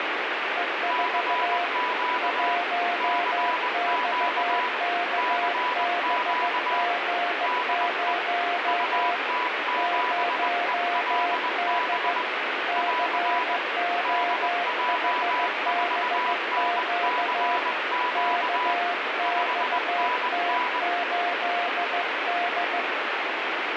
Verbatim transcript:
(no speech)